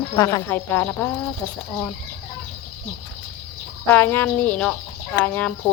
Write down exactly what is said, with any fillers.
ปลาไข่ปลานะป้าจะสะออนปลายามนี่เนาะปลายามพ